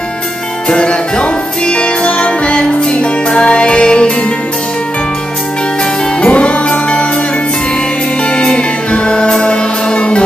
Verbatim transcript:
but I don't feel I'm acting my age.